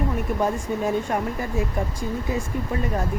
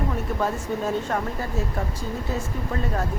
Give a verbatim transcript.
होने के बाद इसमें मैंने शामिल कर दिया एक कप चीनी का, इसके ऊपर लगा दी